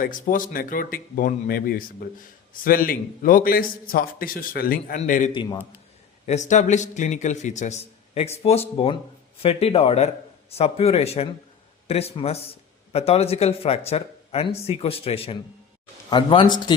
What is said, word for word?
Exposed necrotic bone may be visible. Swelling, localized soft tissue swelling and erythema. Established clinical features: exposed bone, fetid odor, suppuration, trismus, pathological fracture and sequestration. Advanced